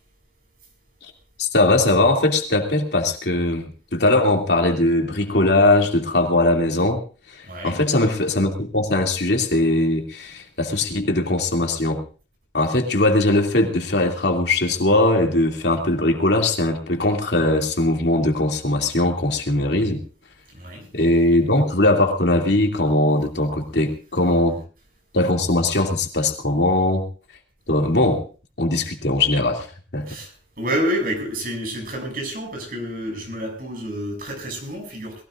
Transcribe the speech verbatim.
Ça va, ça va. En fait, je t'appelle parce que tout à l'heure, on parlait de bricolage, de travaux à la maison. En Ouais. fait, ça me fait, ça me fait penser à un sujet, c'est la société de consommation. En fait, tu vois déjà le fait de faire les travaux chez soi et de faire un peu de bricolage, c'est un peu contre euh, ce mouvement de consommation, consumérisme. Ouais. Et donc, je voulais avoir ton avis, comment, de ton côté, comment ta consommation, ça se passe comment? Bon, on discutait en général. Ouais, ouais, bah, écoute, c'est c'est une très bonne question parce que je me la pose euh, très très souvent, figure-toi.